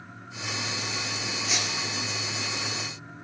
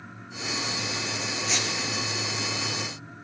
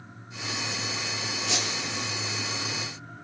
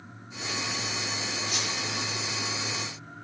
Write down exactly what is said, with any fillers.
(no speech)